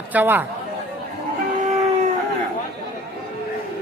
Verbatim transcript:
চাওয়া